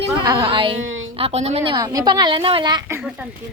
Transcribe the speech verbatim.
Ay, ako naman yung may pangalan na wala.